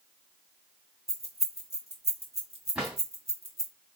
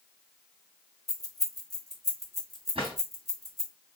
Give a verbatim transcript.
(no speech)